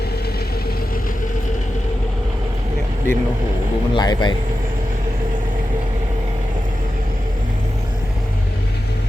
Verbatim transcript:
เนี่ยดินโอ้โหดูมันไหลไป